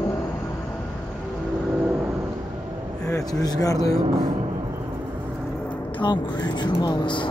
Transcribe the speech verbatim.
Evet, rüzgar da yok. Tam kuş uçurma havası.